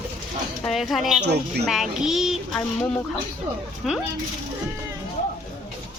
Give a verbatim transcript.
আর এখানে এখন ম্যাগি আর মোমো খাও। হুম